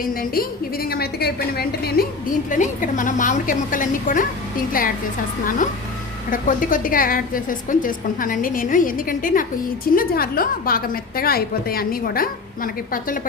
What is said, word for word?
అయిందండి. ఈ విధంగా మెత్తగా అయిపోయిన వెంటనే దీంట్లోనే ఇక్కడ మనం మామిడికాయ ముక్కలన్నీ కూడా దీంట్లో యాడ్ చేసేస్తున్నాను. ఇక్కడ కొద్ది కొద్దిగా యాడ్ చేసేసుకొని చేసుకుంటున్నానండి నేను, ఎందుకంటే నాకు ఈ చిన్న జార్లో బాగా మెత్తగా అయిపోతాయి అన్నీ కూడా. మనకి పచ్చళ్ళ